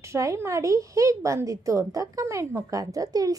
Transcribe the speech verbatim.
Try ಮಾಡಿ ಹೇಗೆ ಬಂದಿತ್ತು ಅಂತ ಕಮೆಂಟ್ ಮುಖಾಂತರ ತಿಳಿಸಿ.